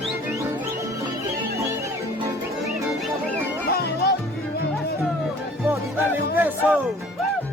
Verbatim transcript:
Dale un beso.